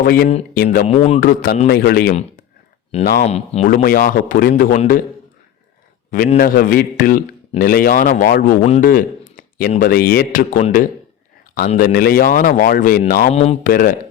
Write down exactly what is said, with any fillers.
அவையின் இந்த மூன்று தன்மைகளையும் நாம் முழுமையாக புரிந்து கொண்டு விண்ணக வீட்டில் நிலையான வாழ்வு உண்டு என்பதை ஏற்றுக்கொண்டு அந்த நிலையான வாழ்வை நாமும் பெற